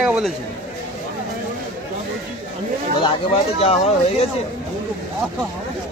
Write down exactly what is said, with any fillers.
বলেছেন আগে বাড়াতে যাওয়া হয়ে গেছে।